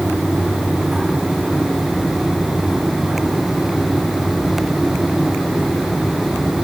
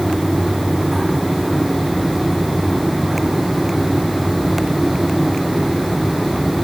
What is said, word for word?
(no speech)